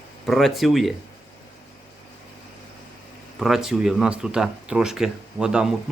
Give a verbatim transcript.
працює. Працює. У нас тут трошки вода мутна.